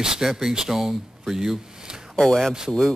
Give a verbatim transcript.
stepping stone for you? Oh, absolutely.